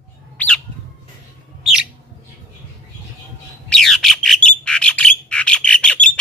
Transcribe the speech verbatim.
(no speech)